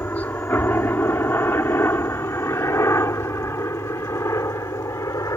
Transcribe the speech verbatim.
(no speech)